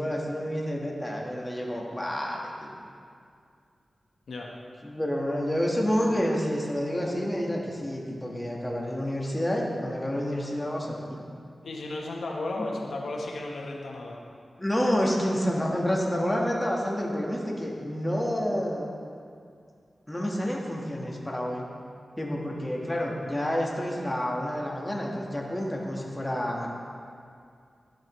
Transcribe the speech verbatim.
Pero si no hubiese meta, pero lo llevo vale. Ya. Pero bueno, yo supongo que si se lo digo así, me dirá que sí, tipo que acabaré la universidad y cuando acabe la universidad vamos a hacer. ¿Y si no en Santa Pola? Bueno, en Santa Pola sí que no me renta nada. No, es que en Santa, en Santa Pola renta bastante. El problema es de que no, no me salen funciones para hoy. Tipo, porque claro, ya esto es la una de la mañana, entonces ya cuenta como si fuera